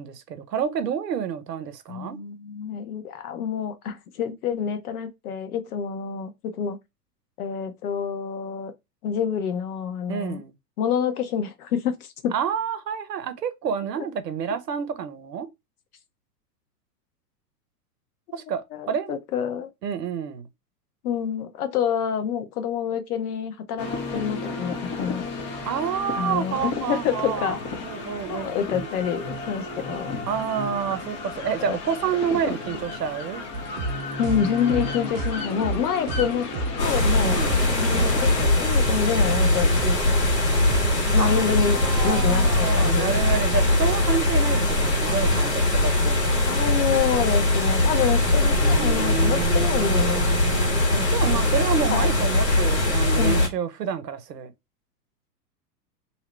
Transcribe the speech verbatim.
ですけど、カラオケどういうのを歌うんですうか？ん、いや、もう、あ、全然ネタなくて、いつもいつも、えっと、ジブリの、あうの、ん。もののけ姫が歌ってああ、た。はいはい。あ、結構あの、なんだったっけ、メラさんとかの？確か、あれ？とか、うんうん。うん、あとはもう子供向けに働かせてるのとかも、あああ、はあはあの、とか、はあ。うんうんあうんうん。歌ったりしますけど。ああ、そっかそえ、じゃあお子さんの前で緊張しちゃう？うん、全然緊張しました。もうマイク持って、もう、うん。あの、結構いい感じなので、マインドにまずなっちゃうあ、なるほど。じゃあ、人は関係ないってことですね、よんさいでとかっていうのは。そうですね。多分一人くらいの子持ってないんで、じゃあ、まあ、それはもう愛と思って、あの、練うん。習を普段からする。